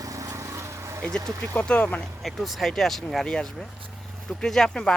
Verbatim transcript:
এই যে টুকরি কত মানে একটু সাইডে আসেন, গাড়ি আসবে। টুকরি যে আপনি